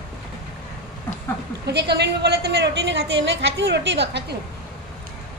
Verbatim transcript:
मुझे कमेंट में बोला तो मैं रोटी नहीं खाती, मैं खाती हूँ रोटी, खाती हूँ।